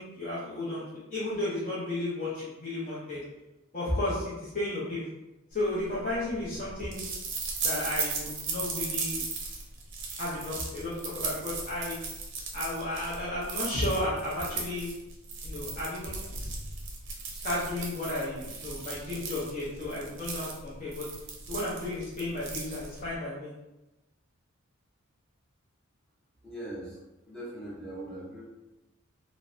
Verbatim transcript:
you have to hold on to, even though it is not really what you really wanted. But of course, it is paying your bill. So the comparison is something that I would not really have enough a lot to talk about because I, I, I I'm not sure I've actually, you know, I've even start doing what I, you know, my dream job here. So I don't know how to compare, but what I'm doing is paying my bills and it's fine by me. Yes, definitely, I would agree.